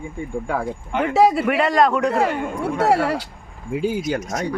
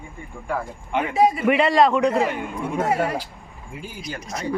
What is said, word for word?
ದುಡ್ಡು ಆಗುತ್ತೆ ಬಿಡಲ್ಲ ಹುಡುಗರು ಬಿಡಿ ಇದೆಯಲ್ಲ